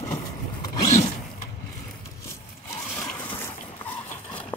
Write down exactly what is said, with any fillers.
(no speech)